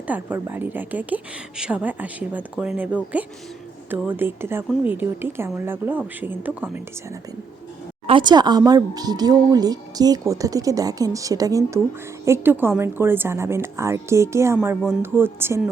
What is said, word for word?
তারপর বাড়ির একে একে সবাই আশীর্বাদ করে নেবে ওকে। তো দেখতে থাকুন ভিডিওটি, কেমন লাগলো অবশ্যই কিন্তু কমেন্টে জানাবেন। আচ্ছা, আমার ভিডিওগুলি কে কোথা থেকে দেখেন সেটা কিন্তু একটু কমেন্ট করে জানাবেন। আর কে কে আমার বন্ধু হচ্ছেন